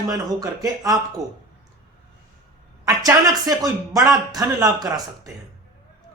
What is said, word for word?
मन हो करके आपको अचानक से कोई बड़ा धन लाभ करा सकते हैं।